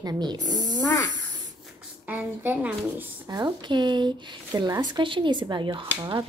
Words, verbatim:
Vietnamese? Math and Vietnamese. Okay. The last question is about your hobby.